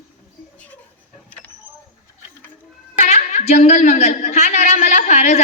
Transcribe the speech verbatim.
जंगल मंगल हा नारा मला फारच